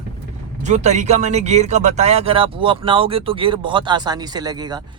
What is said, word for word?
जो तरीका मैंने गियर का बताया अगर आप वो अपनाओगे तो गियर बहुत आसानी से लगेगा।